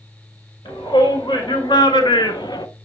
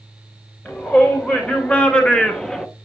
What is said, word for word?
Oh, the humanities!